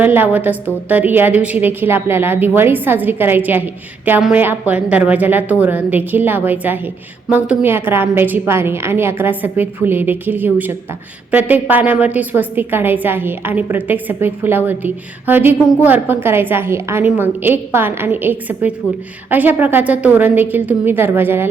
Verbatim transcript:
लावत असतो, तर या दिवशी देखील आपल्याला दिवाळी साजरी करायची आहे. त्यामुळे आपण दरवाजाला तोरण देखील लावायचं आहे. मग तुम्ही अकरा आंब्याची पाने आणि अकरा सफेद फुले देखील घेऊ शकता. प्रत्येक पानावरती स्वस्तिक काढायचं आहे आणि प्रत्येक सफेद फुलावरती हळदी कुंकू अर्पण करायचं आहे आणि मग एक पान आणि एक सफेद फूल अशा प्रकारचं तोरण देखील तुम्ही दरवाजाला